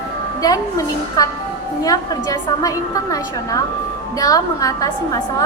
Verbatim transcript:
dan meningkatnya kerjasama internasional dalam mengatasi masalah